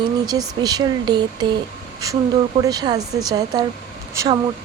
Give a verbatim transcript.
নিজের স্পেশাল ডেতে সুন্দর করে সাজতে চায়, তার সামর্থ্য